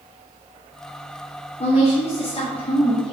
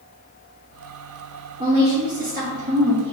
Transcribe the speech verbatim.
Well, we choose to stop home.